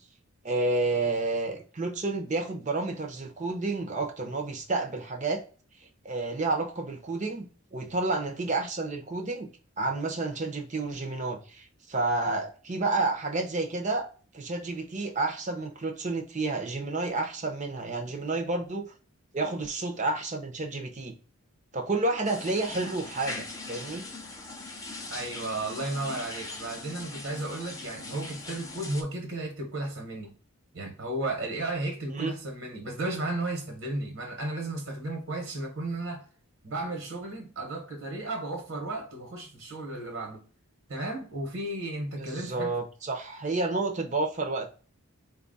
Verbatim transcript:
آه كلود سونيت بياخد بارامترز الكودينج اكتر، ان هو بيستقبل حاجات آه ليها علاقه بالكودينج ويطلع نتيجه احسن للكودينج عن مثلا شات جي بي تي والجيميناي. ففي بقى حاجات زي كده في شات جي بي تي احسن من كلود سونيت فيها، جيميناي احسن منها، يعني جيميناي برضو ياخد الصوت احسن من شات جي بي تي. فكل واحد هتلاقيه حلو في حاجه، فاهمني؟ ايوه الله ينور عليك. بعدين انا كنت عايز اقول لك يعني هو كتاب الكود هو كده كده هيكتب كود احسن مني، يعني هو الاي اي هيكتب كود احسن مني، بس ده مش معناه ان هو يستبدلني. انا لازم استخدمه كويس عشان اكون ان انا بعمل شغلي بادق طريقه، بوفر وقت وبخش في الشغل اللي بعده. تمام. وفي انت اتكلمت بالظبط صح، هي نقطه بوفر وقت.